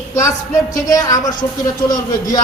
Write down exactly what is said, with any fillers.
class plate থেকে আবার শক্তিটা চলে আসবে গিয়ার